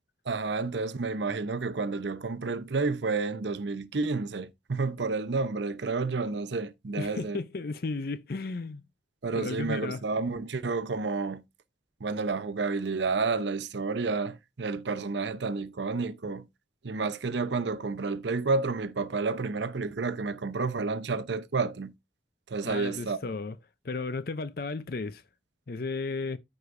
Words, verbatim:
Ah, entonces me imagino que cuando yo compré el Play fue en dos mil quince, por el nombre, creo yo, no sé, debe ser. Sí, sí. Pero Creo sí, que sí me era. gustaba mucho como, bueno, la jugabilidad, la historia, el personaje tan icónico. Y más que ya cuando compré el Play cuatro mi papá la primera película que me compró fue el Uncharted cuatro. Entonces ahí Ah, eso es está. todo. Pero no te faltaba el tres. Ese.